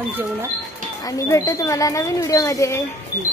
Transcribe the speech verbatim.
आणि भेटू तुम्हाला नवीन व्हिडिओ मध्ये।